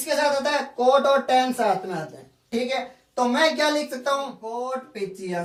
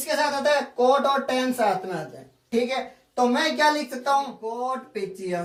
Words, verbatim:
इसके साथ आता है कोट और टेन साथ में आता है, ठीक है। तो मैं क्या लिख सकता हूँ, कोट पीसीएम